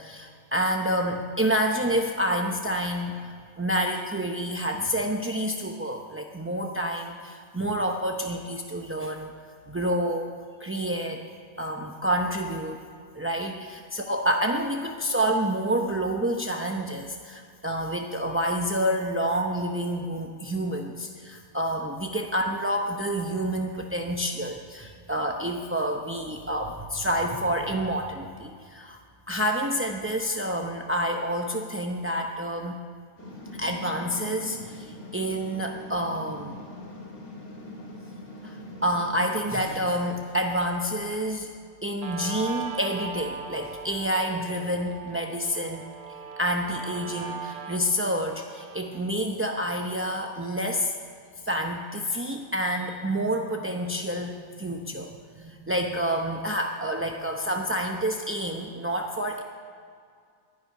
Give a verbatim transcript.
And um, imagine if Einstein, Marie Curie had centuries to work, like more time, more opportunities to learn, grow, create, um, contribute, right? So, I I mean, we could solve more global challenges uh, with wiser, long living humans. Um, we can unlock the human potential uh, if uh, we uh, strive for immortality. Having said this, um, I also think that um, advances in um, uh, I think that um, advances in gene editing, like A I driven medicine, anti aging research, it make the idea less fantasy and more potential future. Like um, ha- uh, like uh, some scientists aim not for